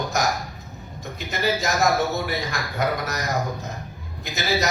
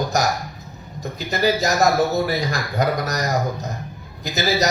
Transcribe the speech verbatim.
होता तो कितने ज्यादा लोगों ने यहाँ घर बनाया होता, कितने ज्यादा